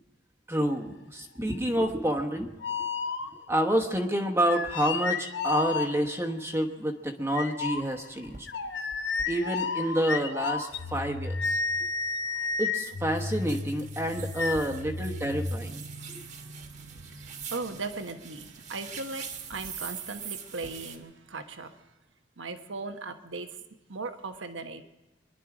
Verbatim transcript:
True. Speaking of pondering, I was thinking about how much our relationship with technology has changed, even in the last five years. It's fascinating and a little terrifying. Oh, definitely. I feel like I'm constantly playing catch up. My phone updates more often than it.